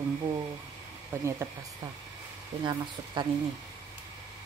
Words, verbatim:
bumbu penyedap rasa, tinggal masukkan ini